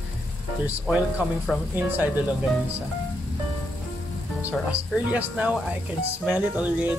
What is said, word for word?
There's oil coming from inside the longanisa. So as early as now, I can smell it already.